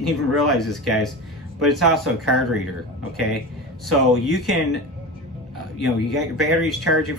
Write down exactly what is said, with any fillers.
didn't even realize this, guys, but it's also a card reader, okay? So you can, uh, you know, you got your batteries charging